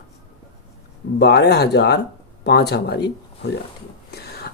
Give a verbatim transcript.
बारह हजार पाँच हमारी हो जाती है।